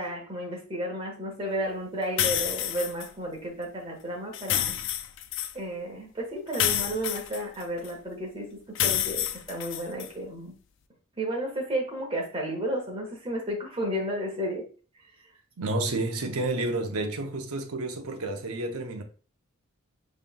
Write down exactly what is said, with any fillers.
como investigar más, no sé, ver algún tráiler o ver más como de qué trata la trama para, eh, pues sí, para animarme más a, a verla, porque sí, sí escuché que está muy buena y que igual no sé si hay como que hasta libros o no sé si me estoy confundiendo de serie. No, sí, sí tiene libros. De hecho, justo es curioso porque la serie ya terminó.